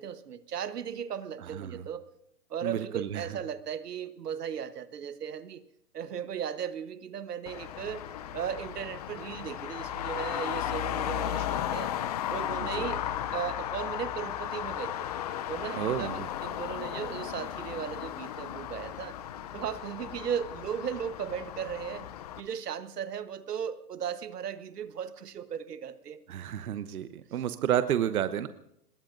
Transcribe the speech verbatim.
थे उसमें, चार भी देखिए कम लगते मुझे हाँ, तो और बिल्कुल बिल्कुल। ऐसा लगता है कि मज़ा ही आ जाता है जैसे है नहीं अ, मेरे को याद है अभी भी कि ना मैंने एक अ, इंटरनेट पे रील देखी थी जिसमें जो है ये सोनू निगम और शाहरुख खान उन्होंने ही अ, कौन बने करोड़पति में गए थे। तो ना मतलब ओह! इन दोनों ने जो साथी रे वाला जो गीत है वो गाया था। तो आप कहेंगे कि जो लोग हैं लोग कमेंट कर रहे हैं कि जो शान सर हैं वो तो उदासी भरा गीत भी बहुत खुश होकर के गाते हैं। जी, वो मुस्कुराते हुए गाते ना?